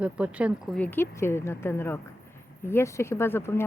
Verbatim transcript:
wypoczynku w Egipcie na ten rok. Jeszcze chyba zapomniałam